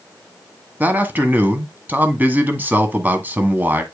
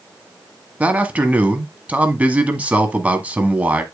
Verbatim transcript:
That afternoon, Tom busied himself about some wire.